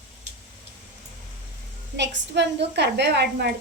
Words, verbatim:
Next ಬಂದು ಕರ್ಬೇವು add ಮಾಡ್ತೀನಿ.